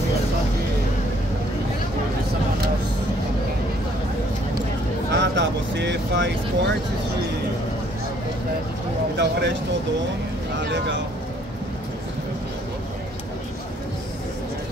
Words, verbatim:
Ah, tá. Você faz cortes de... e dá o crédito ao dono. Ah, legal.